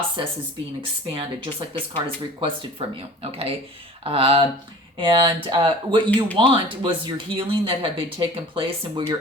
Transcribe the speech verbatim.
process is being expanded, just like this card is requested from you, okay? Uh, and uh, what you want was your healing that had been taking place and where you're